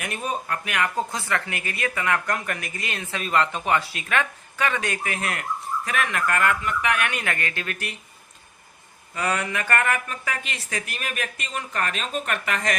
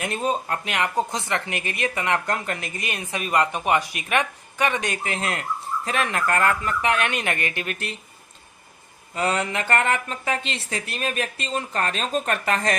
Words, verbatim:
यानी वो अपने आप को खुश रखने के लिए, तनाव कम करने के लिए इन सभी बातों को अस्वीकृत कर देते हैं। फिर है नकारात्मकता यानी नेगेटिविटी। नकारात्मकता की स्थिति में व्यक्ति उन कार्यों को करता है